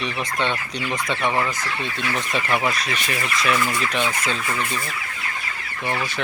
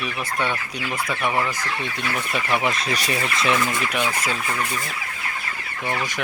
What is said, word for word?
দুই বস্তা তিন বস্তা খাবার আছে, তো এই তিন বস্তা খাবার শেষে হচ্ছে মুরগিটা সেল করে দিব। তো অবশ্যই